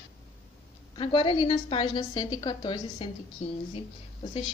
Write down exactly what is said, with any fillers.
Agora, ali nas páginas cento e quatorze e cento e quinze, você